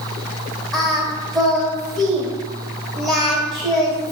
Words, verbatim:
Apple seed, natural